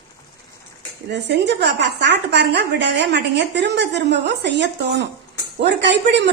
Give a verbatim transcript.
இதை செஞ்சு பாப்பா சாப்பிட்டு பாருங்க, விடவே மாட்டீங்க, திரும்ப திரும்பவும் செய்ய தோணும். ஒரு கைப்பிடி